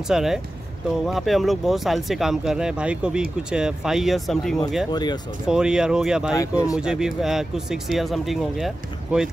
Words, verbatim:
Sir है, तो वहाँ पे हम लोग बहुत साल से काम कर रहे हैं। भाई को भी कुछ फाइव ईयर समथिंग हो गया, फोर ईयर हो गया फोर ईयर हो गया भाई को, मुझे भी कुछ सिक्स ईयर समथिंग हो गया। कोई